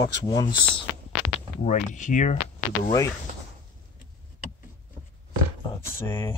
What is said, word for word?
box one's right here to the right. Let's see.